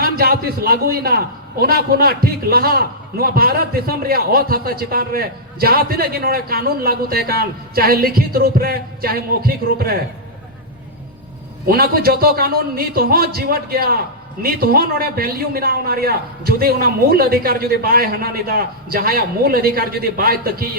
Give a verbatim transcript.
जावतीस लागुना ओना खुना ठीक लहा भारत दिसम रे ओत हसा चितान रे जहां तिना कि नोडे कानून लागू ते कान चाहे लिखित रूप रे चाहे मौखिक रूप रे ओना को जतो कानून नीत हो जीवट गया नीत हो नोडे वैल्यू मिना ओना रिया जुदे ओना मूल अधिकार जुदे बाय हना निदा जहाया मूल अधिकार जुदे बाय तकी